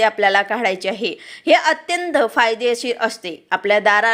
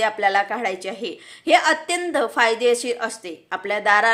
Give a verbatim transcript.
आपल्याला काढायचे आहे. हे अत्यंत फायदेशीर असते. आपल्या दारा